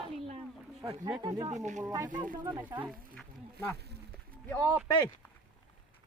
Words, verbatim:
Nah, i O P